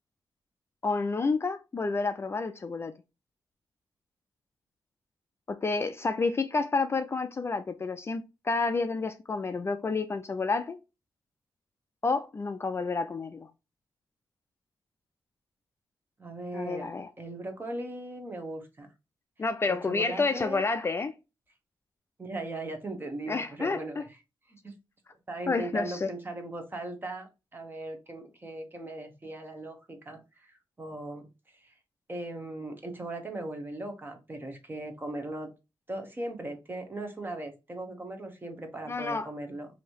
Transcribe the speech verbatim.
o nunca volver a probar el chocolate. O te sacrificas para poder comer chocolate, pero siempre, cada día tendrías que comer brócoli con chocolate, o nunca volver a comerlo. A ver, a ver, a ver. El brócoli me gusta. No, pero el cubierto chocolate... de chocolate, ¿eh? Ya, ya, ya te he entendido, pero bueno, estaba intentando pues no sé. pensar en voz alta, a ver qué, qué, qué me decía la lógica. O, eh, el chocolate me vuelve loca, pero es que comerlo siempre, no es una vez, tengo que comerlo siempre para no, poder no. comerlo.